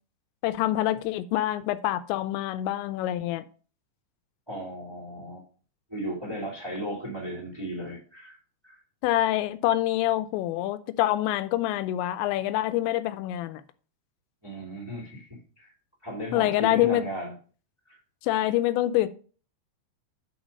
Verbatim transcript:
ไปทำภารกิจบ้างไปปราบจอมมารบ้างอะไรเงี้ยอ๋ออยู่ๆก็ได้รับใช้โลกขึ้นมาเลยทันทีเลยใช่ตอนนี้โอ้โหจอมมารก็มาดีวะอะไรก็ได้ที่ไม่ได้ไปทำงานอะอืมทำได้หอะไรมดที่ไม่ก็ได้ที่ไม่ได้ทำงานใช่ที่ไม่ต้องตื่น